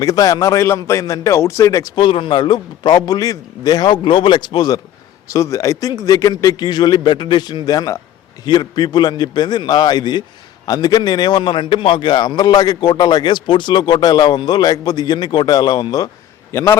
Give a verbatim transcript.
మిగతా ఎన్ఆర్ఐలు అంతా ఏంటంటే out side exposure ఉన్నాళ్ళు probably they have global exposure. So I think they can take usually better decision than here people అని చెప్పేది నా ఇది. అందుకని నేనేమన్నానంటే మాకు అందరిలాగే కోటాలాగే స్పోర్ట్స్లో కోటా ఎలా ఉందో లేకపోతే ఇవన్నీ కోటా ఎలా ఉందో ఎన్ఆర్ఐ